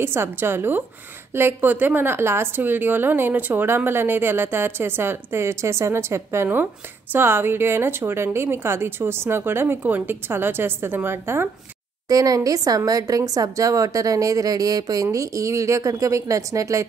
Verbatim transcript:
సబ్జాలు లేకపోతే మన లాస్ట్ వీడియోలో నేను చోడంబల్ అనేది ఎలా తయారు చేసా చేశానో చెప్పాను సో ఆ వీడియో అయినా చూడండి మీకు అది చూసినా కూడా మీకు ఒంటికి చలవ చేస్తదన్నమాట అంతేనండి సమ్మర్ డ్రింక్ సబ్జా వాటర్ అనేది రెడీ అయిపోయింది ఈ వీడియో కనుక మీకు నచ్చినట్లయితే